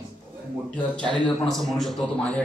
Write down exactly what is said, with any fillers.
मोठं चॅलेंज आपण असं म्हणू शकतो तो माझ्या